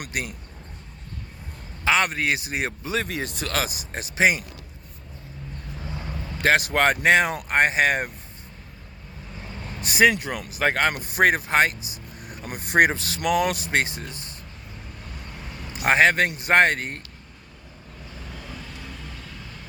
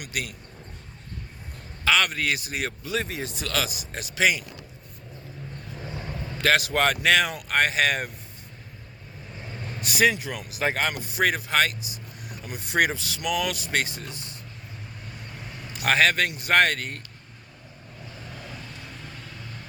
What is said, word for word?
something obviously oblivious to us as pain. That's why now I have syndromes. Like, I'm afraid of heights. I'm afraid of small spaces. I have anxiety.